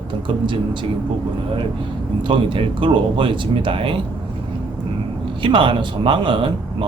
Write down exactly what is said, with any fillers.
어떤 검증적인 부분을 융통이 될 걸로 보여집니다. 음, 희망하는 소망은 뭐